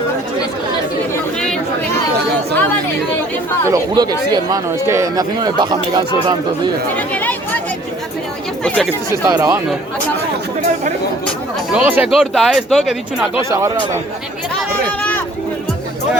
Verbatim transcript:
Te lo juro que sí, hermano. Es que haciéndome paja me canso tanto, tío. Hostia, que esto se está grabando. Luego se corta esto, que he dicho una cosa, ahora.